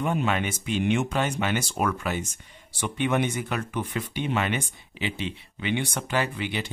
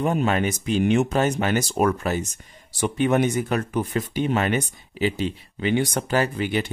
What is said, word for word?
one minus P, new price minus old price. So P one is equal to fifty minus eighty. When you subtract, we get